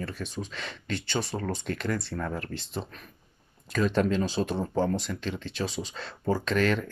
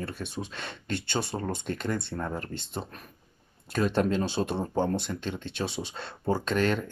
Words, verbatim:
Señor Jesús, dichosos los que creen sin haber visto. Que hoy también nosotros nos podamos sentir dichosos por creer